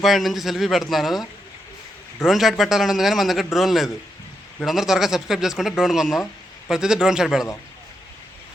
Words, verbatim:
Point నుంచి selfie పెడుతున్నాను. Drone shot పెట్టాలని ఉంది కానీ మన దగ్గర డ్రోన్ లేదు. మీరందరూ త్వరగా సబ్స్క్రైబ్ చేసుకుంటే డ్రోన్ కొందాం, ప్రతిదీ డ్రోన్ షాట్ పెడదాం.